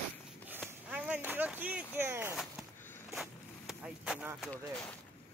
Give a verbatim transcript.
I'm a little chicken. I cannot go there.